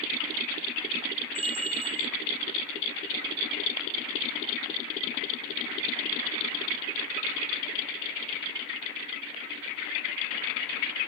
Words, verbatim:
(no speech)